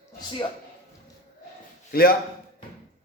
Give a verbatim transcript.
See ya. Clear?